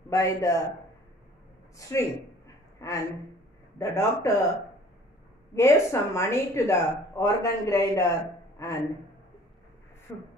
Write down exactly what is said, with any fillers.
by the string, and the doctor gave some money to the organ grinder and